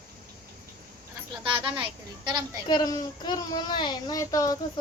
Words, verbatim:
आपला दादा नाही करी करमताय करम कर्म नाही नाही तर कसं